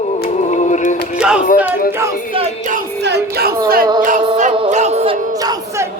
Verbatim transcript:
Joseph, Joseph, Joseph, Joseph, Joseph, Joseph, Joseph,